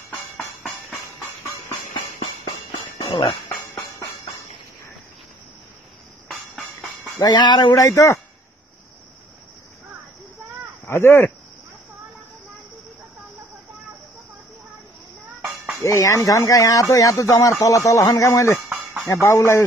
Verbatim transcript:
ल यहाँ आएर उडाइ त हजुर ए यहाँ नि छन् का यहाँ त यहाँ त जमार तल तल छन् का मैले यहाँ बाबुलाई